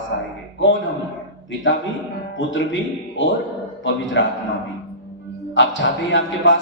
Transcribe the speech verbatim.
आएंगे। कौन हम? पिता भी, पुत्र भी और पवित्र आत्मा भी। आप चाहते हैं आपके पास